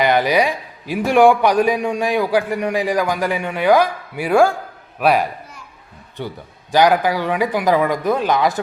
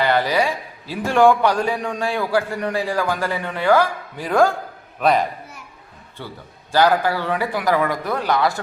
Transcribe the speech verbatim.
రాయాలి. ఇందులో పదులు ఎన్ని ఉన్నాయి, ఒకట్లు ఎన్ని ఉన్నాయి, లేదా వందలు ఎన్ని ఉన్నాయో మీరు రాయాలి. చూద్దాం, జాగ్రత్తగా చూడండి, తొందరపడొద్దు. లాస్ట్